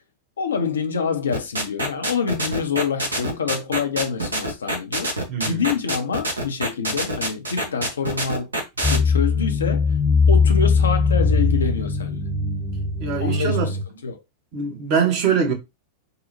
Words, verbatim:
Olabildiğince az gelsin diyor. Yani olabildiğince zorlaştırıyor. Bu kadar kolay gelmesin hastane diyor. Gidince ama bir şekilde hani cidden sorunlar çözdüyse oturuyor saatlerce ilgileniyor seninle. Ya inşallah. Ben şöyle gö-